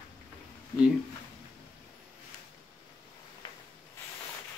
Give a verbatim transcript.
И